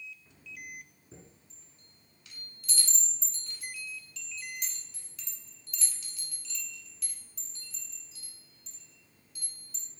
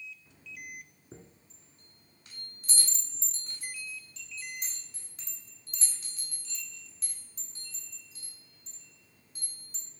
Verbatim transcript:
(no speech)